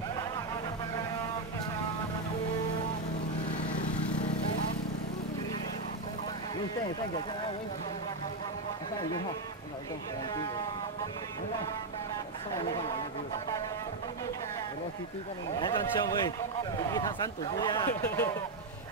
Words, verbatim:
你再再给再来我一再一句话，我老公来记我。好了，上来那个哪里去？我老弟弟个那个。我讲小伟，你给他三肚子呀。